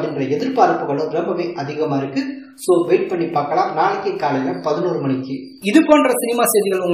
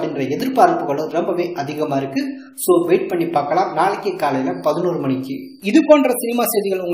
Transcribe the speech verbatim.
என்ற எதிர்பார்ப்புகளும் ரொம்பவே அதிகமா இருக்கு. சோ வெயிட் பண்ணி பார்க்கலாம் நாளைக்கு காலையில பதினோரு மணிக்கு. இது போன்ற சினிமா செய்திகள்